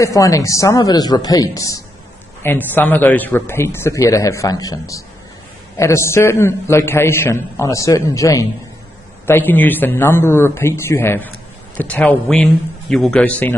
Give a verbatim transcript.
They're finding some of it is repeats, and some of those repeats appear to have functions. At a certain location on a certain gene, they can use the number of repeats you have to tell when you will go senile.